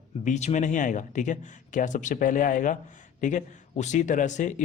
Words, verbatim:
बीच में नहीं आएगा, ठीक है, क्या सबसे पहले आएगा, ठीक है। उसी तरह से